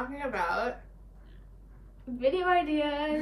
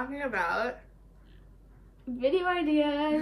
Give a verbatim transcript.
Talking about video ideas.